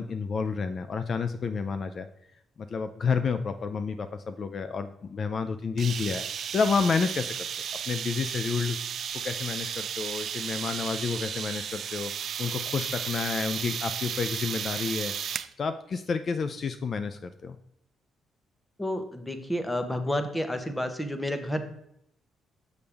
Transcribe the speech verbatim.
Involve रहना है और अचानक से कोई मेहमान आ जाए, मतलब आप घर में हो प्रॉपर मम्मी-पापा सब लोग हैं और मेहमान दो तीन दिन के लिए आए, फिर आप वहाँ मैनेज कैसे करते हो? अपने बिज़ी शेड्यूल को कैसे मैनेज करते हो? फिर मेहमान नवाज़ी को कैसे मैनेज करते हो? उनको खुश रखना है, उनकी आपके ऊपर एक ज़िम्मेदारी है, तो आप किस तरीके से उस चीज़ को मैनेज करते हो? तो देखिए अ, भगवान के आशीर्वाद से जो मेरा घर